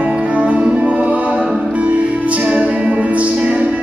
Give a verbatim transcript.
(no speech)